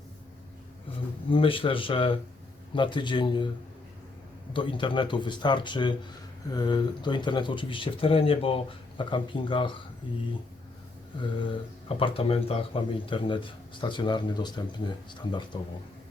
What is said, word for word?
Myślę, że na tydzień do internetu wystarczy. Do internetu oczywiście w terenie, bo na kampingach i apartamentach mamy internet stacjonarny dostępny standardowo.